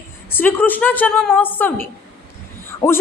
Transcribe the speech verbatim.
શ્રી કૃષ્ણ જન્મ મહોત્સવની